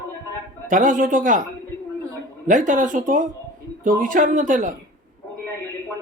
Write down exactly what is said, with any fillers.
त्रास होतो का? लई त्रास होतो? तो विचार ना त्याला.